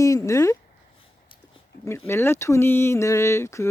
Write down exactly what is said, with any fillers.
멜라토닌을 그